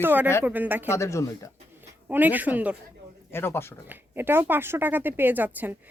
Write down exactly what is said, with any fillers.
দ্রুত অর্ডার করবেন। দেখেন তাদের জন্য এটা অনেক সুন্দর, এটাও পাঁচশো টাকা, এটাও পাঁচশো টাকাতে পেয়ে যাচ্ছেন।